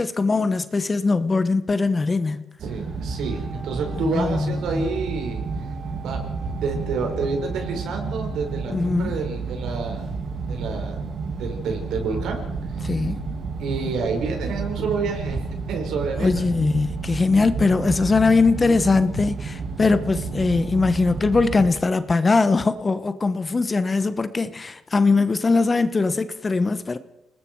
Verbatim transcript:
Es como una especie de snowboarding, pero en arena. Sí, sí. Entonces tú vas haciendo ahí, va, te, te, te vienes deslizando desde la cumbre uh-huh. del, de la, de la, del, del, del volcán. Sí. Y ahí vienes en un solo viaje sobre arena. Oye, qué genial, pero eso suena bien interesante. Pero pues eh, imagino que el volcán estará apagado o, o cómo funciona eso, porque a mí me gustan las aventuras extremas, pero